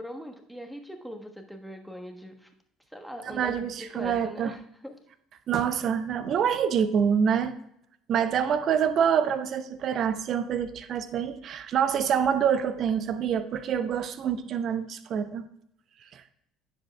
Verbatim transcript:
Demorou muito. E é ridículo você ter vergonha de, sei lá, andar Andar de de bicicleta, bicicleta. né? Nossa, não é ridículo, né? Mas é uma coisa boa pra você superar, se é uma coisa que te faz bem. Nossa, isso é uma dor que eu tenho, sabia? Porque eu gosto muito de andar de bicicleta.